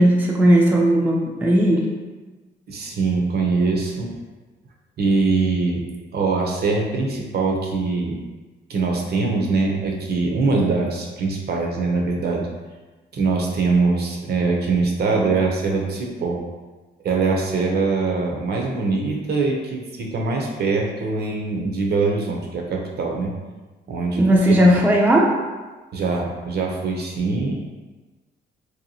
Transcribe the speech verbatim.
Você conhece alguma aí? Sim, conheço. E ó, a serra principal que, que nós temos, né, aqui, uma das principais, né, na verdade, que nós temos é, aqui no estado é a Serra do Cipó. Ela é a serra mais bonita e que fica mais perto em, de Belo Horizonte, que é a capital, né? Onde Você já tem, foi lá? já, já fui sim,